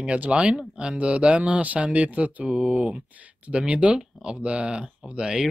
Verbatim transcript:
edge line, and uh, then uh, send it to to the middle of the of the